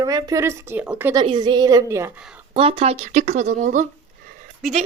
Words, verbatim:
yapıyoruz ki o kadar izleyelim diye. O kadar takipçi kazanalım. Bir de